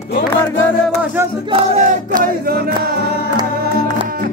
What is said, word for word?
তোমার ঘরে বসত করে কয়জনা